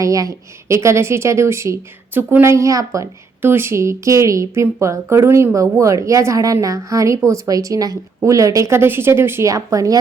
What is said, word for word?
नाही आहे. एकादशीच्या दिवशी चुकूनही आपण तुळशी, केळी, पिंपळ, कडुनिंब, वड या झाडांना हानी पोहोचवायची नाही. उलट एकादशीच्या दिवशी आपण या